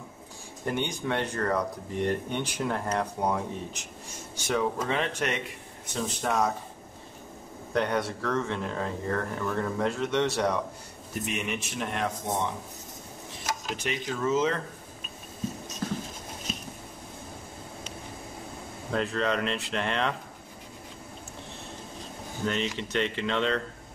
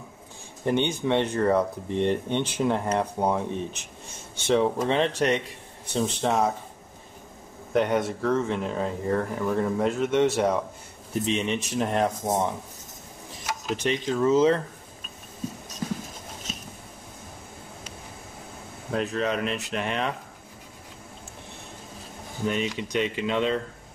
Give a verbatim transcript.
And these measure out to be an inch and a half long each. So we're going to take some stock that has a groove in it right here, and we're going to measure those out to be an inch and a half long. So take your ruler, measure out an inch and a half, and then you can take another